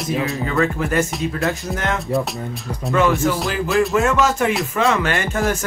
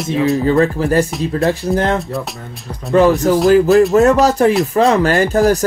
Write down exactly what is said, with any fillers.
Yep, You're working with S C D Production now? Yup, man. Bro, so where, where, whereabouts are you from, man? Tell us